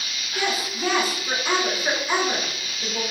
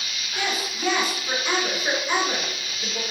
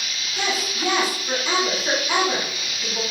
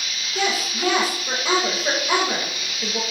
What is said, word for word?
Yes, yes, forever, forever. It will